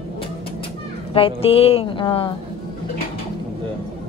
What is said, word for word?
Writing. Uh.